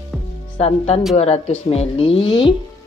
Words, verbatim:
santan dua ratus mililiter,